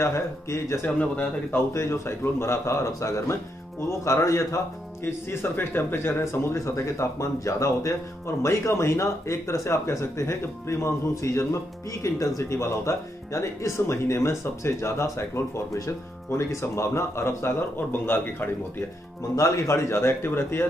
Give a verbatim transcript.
है कि जैसे हमने बताया था कि ताउते जो साइक्लोन बना था अरब सागर में, वो कारण यह था कि सी सरफेस टेम्परेचर है, समुद्री सतह के तापमान ज्यादा होते हैं और मई का महीना एक तरह से आप कह सकते हैं कि प्री मानसून सीजन में पीक इंटेंसिटी वाला होता है, यानी इस महीने में सबसे ज्यादा साइक्लोन फॉर्मेशन होने की संभावना अरब सागर और बंगाल की खाड़ी में होती है। बंगाल की खाड़ी ज्यादा एक्टिव रहती है,